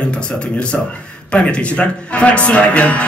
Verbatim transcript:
Satunger, so pamiętajcie, tak? Volkswagen.